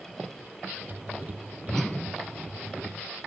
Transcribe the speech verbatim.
(no speech)